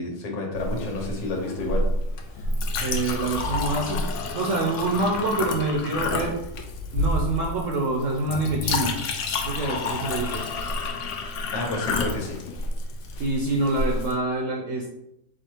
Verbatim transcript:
se conectará mucho, no sé si lo has visto igual. Eh, la versión más, o sea, es un mango, pero me refiero a ver, no, es un mango, pero o sea, es un anime chino. Ah, pues sí, creo que sí. Y si no, la verdad, es